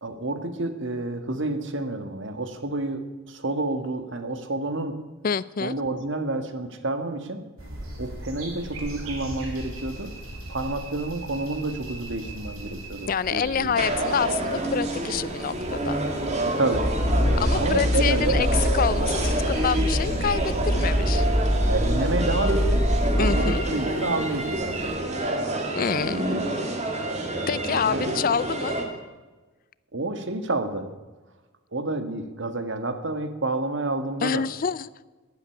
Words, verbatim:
A oradaki, eee, hıza yetişemiyordum ama. Yani o soloyu solo olduğu, hani, o solonun Hı hı. kendi orijinal versiyonunu çıkarmam için o penayı da çok hızlı kullanmam gerekiyordu. Parmaklarımın konumunu da çok hızlı değiştirmem gerekiyordu. Yani en nihayetinde aslında pratik işi bir noktada. Tabii. Ama pratiğinin eksik olması tutkundan bir şey kaybettirmemiş. Ya, dinlemeye devam ettim. Hı hı. Hımm. Peki, abin çaldı mı? O şeyi çaldı. O da bir gaza geldi. Hatta ben ilk bağlamayı aldığımda da